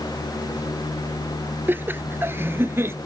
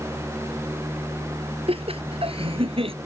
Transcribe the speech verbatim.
(no speech)